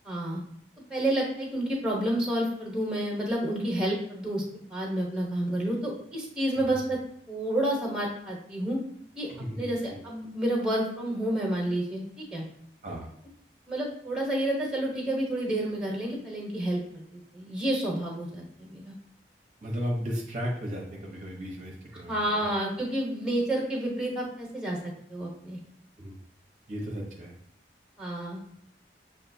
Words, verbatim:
हाँ, तो पहले लगता है कि उनकी प्रॉब्लम सॉल्व कर दूँ मैं, मतलब उनकी हेल्प कर दूँ, उसके बाद मैं अपना काम कर लूँ। तो इस चीज़ में बस मैं थोड़ा-सा मात खाती हूँ कि अपने जैसे अब मेरा वर्क फ्रॉम होम है मान लीजिए, ठीक है? हाँ, मतलब थोड़ा-सा ये रहता है चलो ठीक है अभी थोड़ी देर में कर लेंगे, पहले इनकी हेल्प कर देते हैं। ये स्वभाव हो जाता है मेरा। मतलब आप डिस्ट्रैक्ट हो जाते हैं कभी-कभी बीच में इस चक्कर में। हाँ, क्योंकि नेचर के विपरीत आप कैसे जा सकते हो अपने? हुँ, ये तो सच है। हाँ,